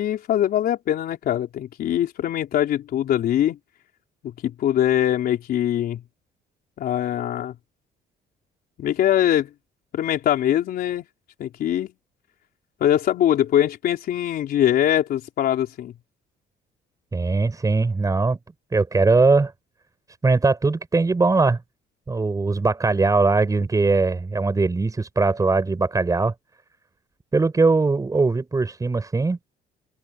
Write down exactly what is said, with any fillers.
e fazer valer a pena, né, cara? Tem que experimentar de tudo ali, o que puder meio que, ah, meio que é experimentar mesmo, né? A gente tem que fazer essa boa. Depois a gente pensa em dietas, paradas assim. Sim, sim, não, eu quero experimentar tudo que tem de bom lá. Os bacalhau lá, dizem que é, é uma delícia os pratos lá de bacalhau. Pelo que eu ouvi por cima, assim,